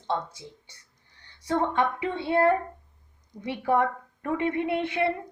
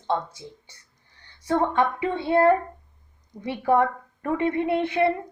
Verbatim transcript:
objects. So up to here we got two definitions.